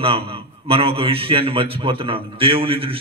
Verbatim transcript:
మనం ఒక విషయాన్ని మర్చిపోతున్నాం. దేవుని దృష్టి